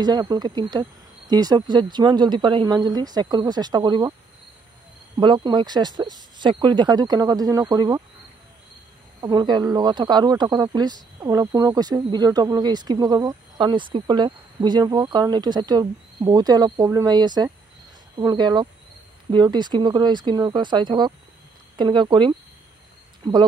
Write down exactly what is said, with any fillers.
যায় আপোনালোকে তিনিটা ত্ৰিছৰ পিছত যিমান জলদি পাৰে সিমান জলদি চেক কৰিব চেষ্টা কৰিব ব্লক মই চেক কৰি দেখাই দিওঁ কেনেকুৱা ডিজাইনৰ কৰিব আপোনালোকে লগত থকা আৰু এটা কথা প্লিজ আপোনালোক পুনৰ কৈছোঁ ভিডিঅ'টো আপোনালোকে স্কিপ নকৰিব কাৰণ স্কিপ কৰিলে বুজি নাপাব কাৰণ এইটো চাইডটো বহুতে অলপ প্ৰব্লেম আহি আছে আপোনালোকে অলপ ভিডিঅ'টো স্কিপ নকৰিব স্কিপ নকৰি চাই থাকক কেনেকৈ কৰিম ব্লক